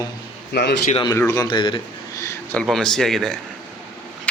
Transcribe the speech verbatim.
ನಾನು ಶ್ರೀರಾಮ್ ಇಲ್ಲಿ ಉಳ್ಕೊತಾ ಇದ್ದೀರಿ. ಸ್ವಲ್ಪ ಮೆಸ್ಸಿ ಆಗಿದೆ.